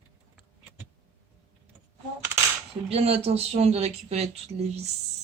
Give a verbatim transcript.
Fais bien attention de récupérer toutes les vis.